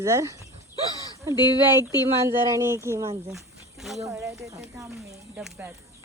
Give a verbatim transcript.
दिव्या एक ती मांजर आणि एक ही मांजर डब्यात